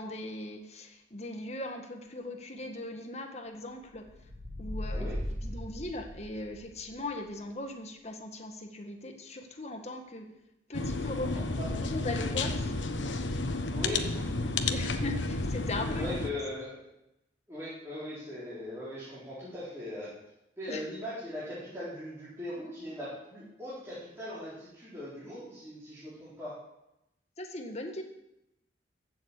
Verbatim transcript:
des, des lieux un peu plus reculés de Lima, par exemple, où euh, il y a des bidonvilles. Et euh, effectivement, il y a des endroits où je ne me suis pas sentie en sécurité, surtout en tant que petite Européenne à l'époque. Oui. C'était un peu... Ouais, euh, oui, oui, oui, c'est, oui, oui, je comprends tout à fait. Euh, P- euh, Lima, qui est la capitale du, du Pérou, qui est la plus haute capitale en altitude euh, du monde, si, si je me trompe pas. Ça, c'est une bonne question.